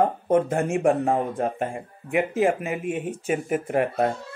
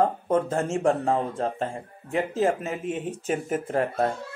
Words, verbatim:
और धनी बनना हो जाता है। व्यक्ति अपने लिए ही चिंतित रहता है।